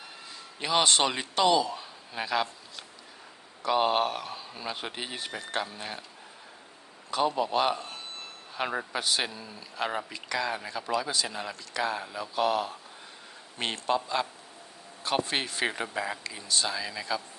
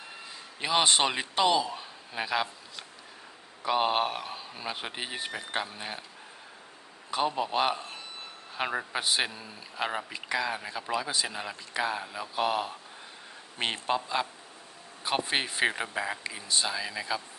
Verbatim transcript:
ยี่ห้อโซลิโต้นะครับก็น้ำหนักส่วนที่ยี่สิบเอ็ดกรัมนะฮะเขาบอกว่า หนึ่งร้อยเปอร์เซ็นต์ อาราบิก้านะครับ หนึ่งร้อยเปอร์เซ็นต์ อาราบิก้าแล้วก็มีป๊อปอัพ Coffee Filter Bag Inside นะครับ